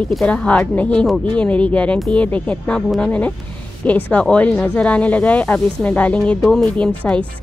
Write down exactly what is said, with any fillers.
की तरह हार्ड नहीं होगी, ये मेरी गारंटी है। देखें इतना भुना मैंने कि इसका ऑयल नज़र आने लगा है। अब इसमें डालेंगे दो मीडियम साइज़